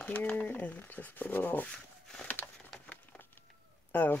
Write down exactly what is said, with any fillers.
here, and just a little, oh,